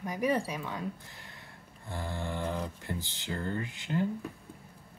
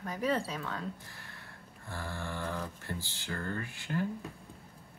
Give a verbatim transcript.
Might be the same one. Uh, Pinsurgeon?